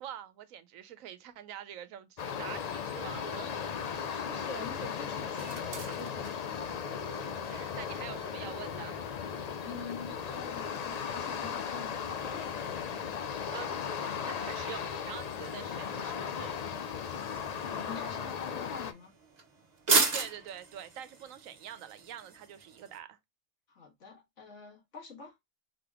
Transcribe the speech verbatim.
哇，我简直是可以参加这个这么答题是吧？是很久之前。那你还有什么要问的？嗯，啊，那很实用。然后你问的是什么？对对对对，但是不能选一样的了，一样的它就是一个答案。好的，呃，八十八。